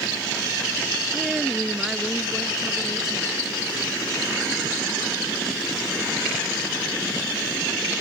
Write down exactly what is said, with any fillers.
Dear me, my wings weren't covered in tonight.